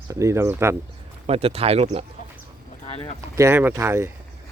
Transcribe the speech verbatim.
นี่น้องกัปตันว่าจะถ่ายรถน่ะถ่ายเลยครับแกให้มาถ่าย